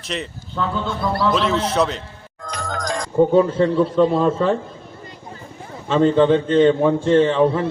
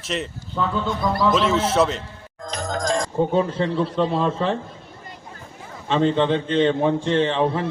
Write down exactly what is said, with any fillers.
হোলি উৎসবে খোকন সেনগুপ্ত মহাশয়, আমি তাদেরকে মঞ্চে আহ্বান